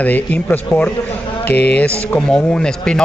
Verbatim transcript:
de ImproSport, que es como un spin-off